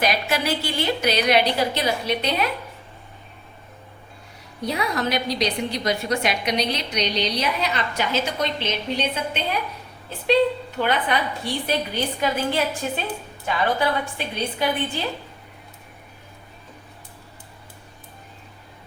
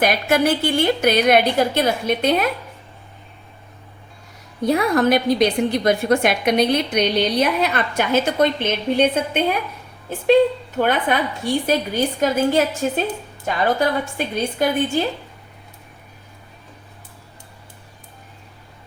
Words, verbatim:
Set करने के लिए ट्रे रेडी करके रख लेते हैं। यहाँ हमने अपनी बेसन की बर्फी को सेट करने के लिए ट्रे ले लिया है। आप चाहे तो कोई प्लेट भी ले सकते हैं। इस पे थोड़ा सा घी से ग्रीस कर देंगे, अच्छे से चारों तरफ अच्छे से ग्रीस कर दीजिए।